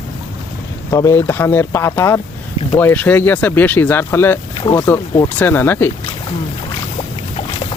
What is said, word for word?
তবে এই ধানের পাতার বয়স হয়ে গেছে বেশি, যার ফলে কত উঠছে না নাকি?